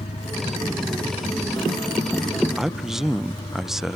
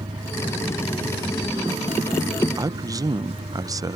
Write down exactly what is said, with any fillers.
I presume, I said,